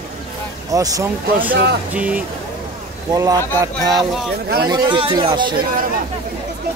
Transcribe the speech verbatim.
অসংখ্য সবজি, কলা, কাঁঠাল, অনেক কিছুই আসে।